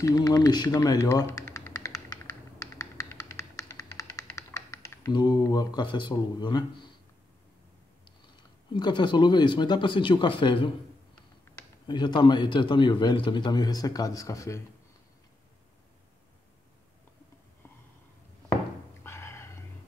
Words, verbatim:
e uma mexida melhor no café solúvel, né? No café solúvel é isso, mas dá pra sentir o café, viu? Ele já tá, ele já tá meio velho, também tá meio ressecado esse café aí.